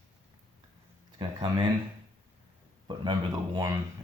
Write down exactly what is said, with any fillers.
It's gonna come in, but remember the warm